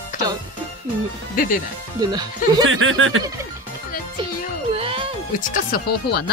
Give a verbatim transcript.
出てない出ない。うち勝つ方法は